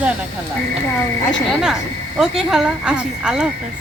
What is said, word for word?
যায় না খালা, আসে না। ওকে খালা, আসি, আল্লাহ হাফেজ।